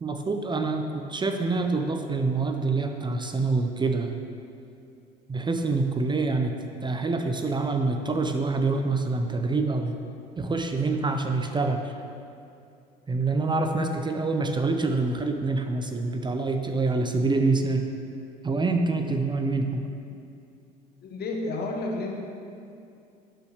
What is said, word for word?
المفروض أنا كنت شايف إنها تضاف للمواد اللي هي بتاع الثانوي وكده، بحيث إن الكلية يعني تأهلك لسوق العمل، ما يضطرش الواحد يروح مثلا تدريب أو يخش منحة عشان يشتغل. لأن أنا أعرف ناس كتير أوي ما اشتغلتش غير لما خدت منحة، مثلا بتاع الأي تي أي على سبيل المثال، أو أيا كانت نوع المنحة. ليه؟ هقول لك ليه.